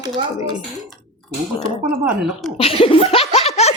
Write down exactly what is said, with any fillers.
Hindi ko pa na ba? Ano ko?